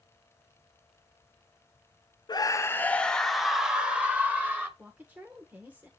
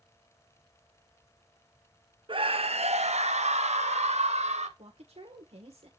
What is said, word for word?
Walk at your own pace.